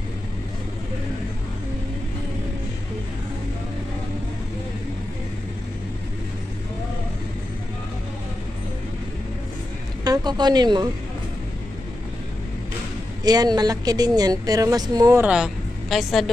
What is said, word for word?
Ang kukunin mo? Yan, malaki din yan, pero mas mura kaysa doon.